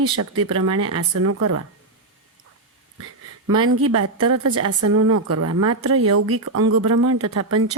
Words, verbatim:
શક્તિ પ્રમાણે આસનો કરવા. માંદગી બાદ તરત જ આસનો ન કરવા. માત્ર યૌગિક અંગ ભ્રમણ તથા પંચ